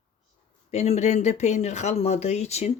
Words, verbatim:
Benim rende peynir kalmadığı için